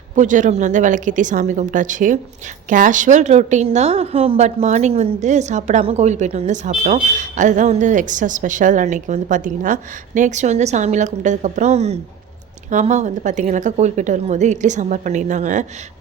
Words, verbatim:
பூஜை ரூம்லேருந்து விளக்கேற்றி சாமி கும்பிட்டாச்சு. கேஷுவல் ரொட்டீன் தான், பட் மார்னிங் வந்து சாப்பிடாமல் கோவில் போய்ட்டு வந்து சாப்பிட்டோம். அதுதான் வந்து எக்ஸ்ட்ரா ஸ்பெஷல் அன்றைக்கி வந்து பார்த்திங்கன்னா. நெக்ஸ்ட் வந்து சாமிலாம் கும்பிட்டதுக்கப்புறம் அம்மா வந்து பார்த்திங்கனாக்கா கோவில் போய்ட்டு வரும்போது இட்லி சாம்பார் பண்ணியிருந்தாங்க.